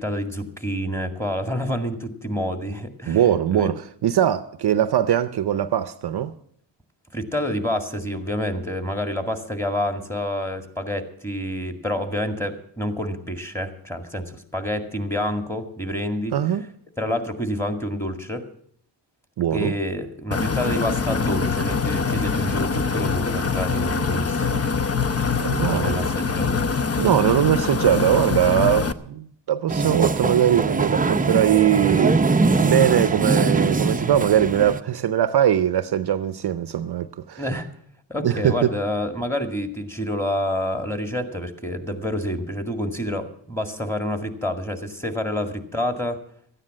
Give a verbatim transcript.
Tato di zucchine, qua la fanno, la fanno in tutti i modi. Buono, buono. Veramente. Mi sa che la fate anche con la pasta, no? Frittata di pasta, sì, ovviamente, magari la pasta che avanza, eh, spaghetti, però ovviamente non con il pesce, eh. Cioè nel senso spaghetti in bianco, li prendi. Ah, Tra l'altro qui si fa anche un dolce, buono. e una frittata di pasta dolce, che ci, ci si aggiunge lo zucchero pure, in pratica, è buonissimo. Non so se l'hai assaggiato. No, non l'ho mai assaggiata, guarda, la prossima volta magari mi racconterai bene come, come si fa, magari me la- se me la fai la assaggiamo insieme, insomma, ecco. Ok, guarda, magari ti, ti giro la, la ricetta perché è davvero semplice. Tu considera, basta fare una frittata, cioè se sai fare la frittata,